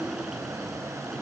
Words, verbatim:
(no speech)